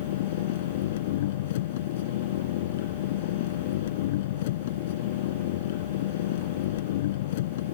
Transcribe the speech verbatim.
(no speech)